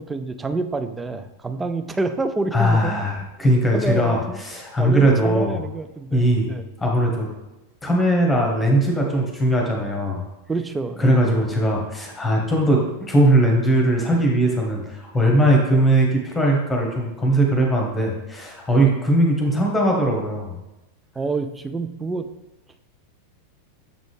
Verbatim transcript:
이제 장비빨인데 감당이 되려나 모르겠는데. 아, 그러니까요. 제가 안 그래도 이 네. 아무래도 카메라 렌즈가 좀 중요하잖아요. 그렇죠. 그래가지고 제가 아, 좀 더 좋은 렌즈를 사기 위해서는 얼마의 금액이 필요할까를 좀 검색을 해봤는데 어, 이 금액이 좀 상당하더라고요. 어, 지금 그거